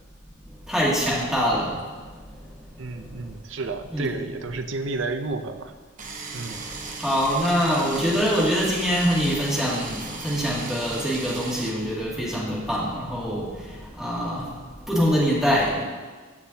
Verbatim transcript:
太强大了。嗯嗯，是的，这个也都是经历的一部分嘛。嗯，好，那我觉得我觉得今天和你分享分享的这个东西，我觉得非常的棒，然后啊、呃，不同的年代。